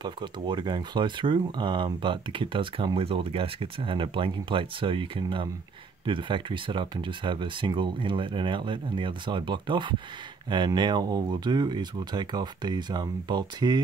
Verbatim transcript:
I've got the water going flow through, um, but the kit does come with all the gaskets and a blanking plate, so you can um, do the factory setup and just have a single inlet and outlet and the other side blocked off. And now all we'll do is we'll take off these um, bolts here.